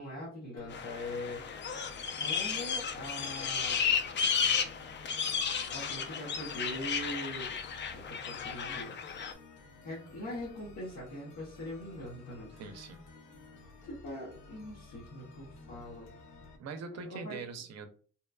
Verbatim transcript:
Á tinggal saya não é recompensar, que a recompensa seria vingança também. Sim, sim. Tipo, não sei como é que eu falo. Mas eu tô entendendo, Mas... sim. Eu